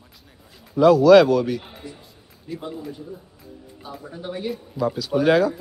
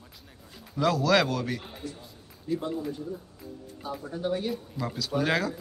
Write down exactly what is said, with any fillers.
खुला हुआ है वो अभी, आप बटन दबाइए वापस खुल जाएगा।